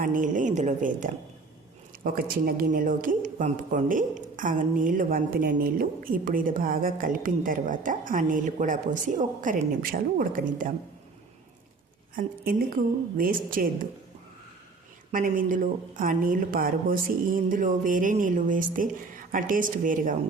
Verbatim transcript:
ఆ నీళ్ళు ఇందులో వేద్దాం. ఒక చిన్న గిన్నెలోకి వంపుకోండి. ఆ నీళ్లు వంపిన నీళ్లు ఇప్పుడు ఇది బాగా కలిపిన తర్వాత ఆ నీళ్లు కూడా పోసి ఒక్క రెండు నిమిషాలు ఉడకనిద్దాం. ఎందుకు వేస్ట్ చేయొద్దు. మనం ఇందులో ఆ నీళ్లు పారబోసి ఇందులో వేరే నీళ్లు వేస్తే ఆ టేస్ట్ వేరుగా ఉంటుంది.